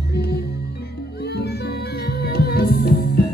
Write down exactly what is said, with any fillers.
(no speech)